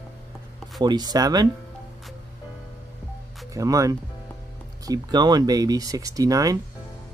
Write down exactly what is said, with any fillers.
forty-seven. Come on. Keep going, baby. sixty-nine.